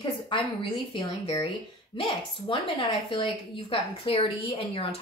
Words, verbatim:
because I'm really feeling very mixed. One minute I feel like you've gotten clarity and you're on top